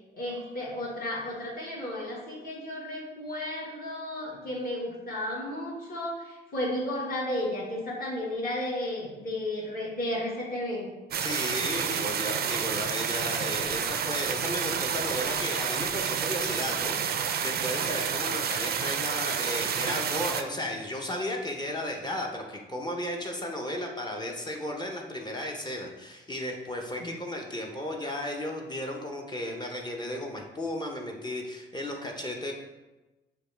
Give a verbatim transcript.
Este, otra, otra telenovela sí que yo recuerdo que me gustaba mucho fue Mi Gorda Bella, que esa también era de, de, R- de R C T V. Sí, mi gorda, mi gorda ella, eh, esa fue, esa me gustó esa novela que a mí me causó curiosidad, ¿no? Después de saber cómo nació Frena, eh, era gorda, o sea, yo sabía que ella era delgada, pero que cómo había hecho esa novela para verse gorda en las primeras escenas. Y después fue que con el tiempo ya ellos dieron como que me rellené de goma espuma, me metí en los cachetes